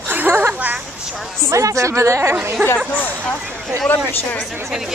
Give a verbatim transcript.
Sid's over there. Hold up your shirt.